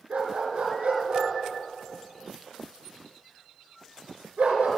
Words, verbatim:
(no speech)